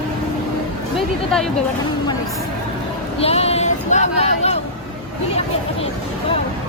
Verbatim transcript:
Be, dito tayo, be. Wala nang manis. Yes! Wow, wow, wow! Bili, akit, akit. Wow!